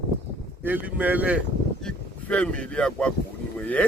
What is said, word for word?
elimele ifemili akwapho niwe